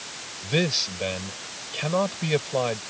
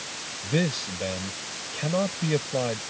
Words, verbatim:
This, then, cannot be applied